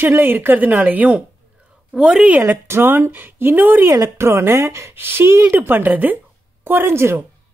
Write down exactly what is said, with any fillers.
இருக்கிறதுனாலையும் ஒரு எலக்ட்ரான் இன்னொரு எலக்ட்ரானை ஷீல்டு பண்றது குறைஞ்சிரும்.